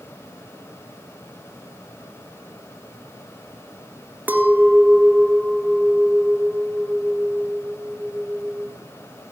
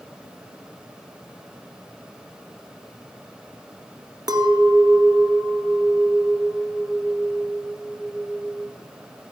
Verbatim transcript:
(no speech)